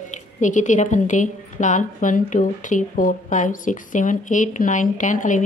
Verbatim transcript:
देखिए तेरह फंदे लाल, one two three four five six seven eight nine ten eleven